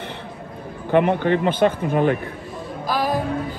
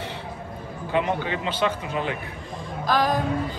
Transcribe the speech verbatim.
כמה, כרית מסכתם ז'לק?